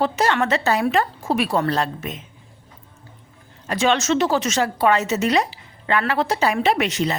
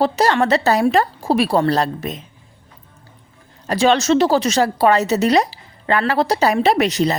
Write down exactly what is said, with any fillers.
করতে আমাদের টাইমটা খুবই কম লাগবে। আর জল শুদ্ধ কচু শাক কড়াইতে দিলে রান্না করতে টাইমটা বেশি লাগে।